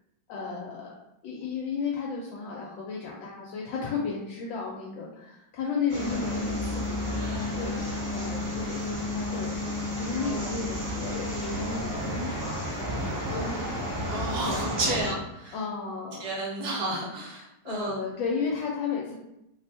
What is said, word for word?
呃，因因因为他就从小在河北长大，所以他特别知道那个他说那里特别神奇，对，呃，河北香它会就是那个那个河是从里面发出来的，哦，然后这样，呃天呐，嗯。呃，对，因为他他每次